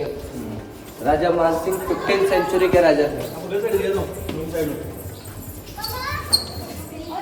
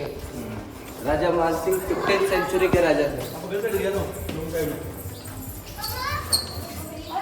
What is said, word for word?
राजा Mansingh fifteen century के राजा थे।